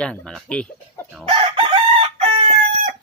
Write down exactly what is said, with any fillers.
Yan, malaki. No?